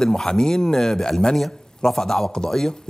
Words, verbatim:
المحامين بألمانيا رفع دعوى قضائية